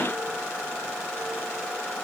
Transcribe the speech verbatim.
(no speech)